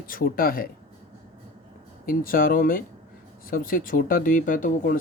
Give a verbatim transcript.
छोटा है, इन चारों में सबसे छोटा द्वीप है तो वो कौन